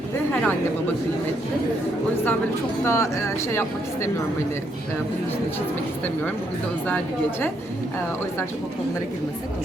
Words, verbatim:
Her anne baba kıymetli. O yüzden böyle çok da şey yapmak istemiyorum, hani bunun üstüne çizmek istemiyorum. Bugün de özel bir gece. O yüzden çok o konulara girmesek